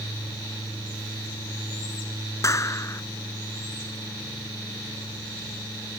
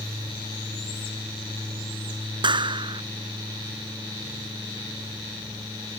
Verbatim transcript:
(no speech)